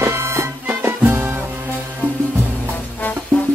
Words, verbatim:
(no speech)